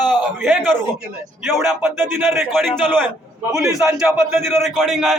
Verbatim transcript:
हे करू. एवढ्या पद्धतीनं रेकॉर्डिंग चालू आहे, पोलिसांच्या पद्धतीनं रेकॉर्डिंग आहे.